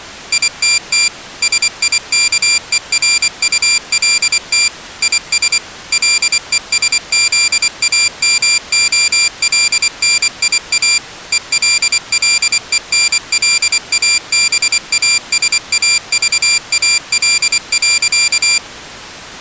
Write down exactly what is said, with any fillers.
(no speech)